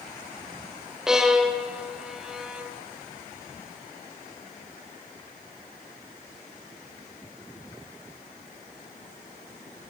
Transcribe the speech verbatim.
(no speech)